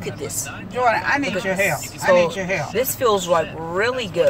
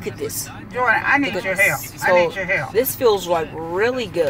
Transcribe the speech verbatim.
Look at this. Jordan, I need your help. So I need your help. This feels like really good.